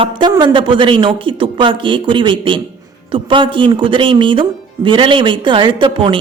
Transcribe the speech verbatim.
சப்தம் வந்த புதரை நோக்கி துப்பாக்கியை குறிவைத்தேன். துப்பாக்கியின் குதிரை மீதும் விரலை வைத்து அழுத்த போனேன்.